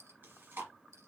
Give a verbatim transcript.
(no speech)